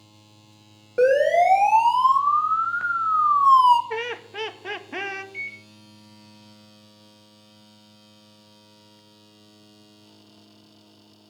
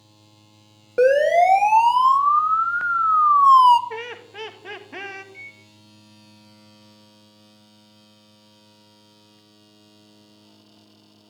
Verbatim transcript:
(no speech)